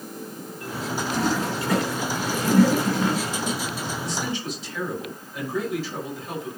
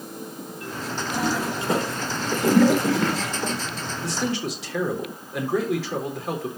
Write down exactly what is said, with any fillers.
The stench was terrible and greatly troubled the health of